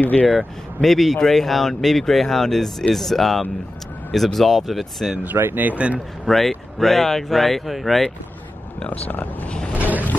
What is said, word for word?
Veer, maybe Greyhound, maybe Greyhound is is um, is absolved of its sins, right, Nathan? Right, right, yeah, exactly. right, right. No, it's not.